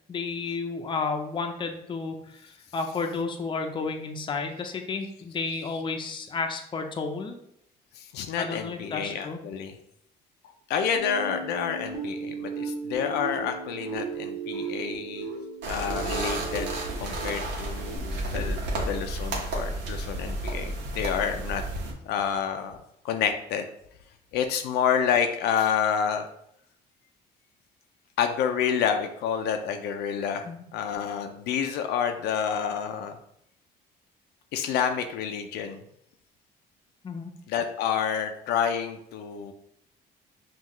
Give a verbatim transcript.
They uh, wanted to, uh, for those who are going inside the city, they always ask for toll. It's I not don't know if that's N P A true. actually. Ah, yeah, there are there are N P A, but it's there are actually not N P A uh, related compared to the, the Luzon part, Luzon N P A. They are not uh, connected. It's more like uh, a guerrilla. We call that a guerrilla. Uh, these are the Islamic religion Mm-hmm. that are trying to